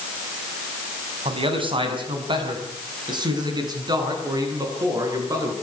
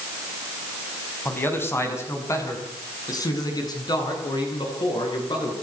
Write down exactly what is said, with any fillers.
On the other side, it's no better. As soon as it gets dark, or even before, your brother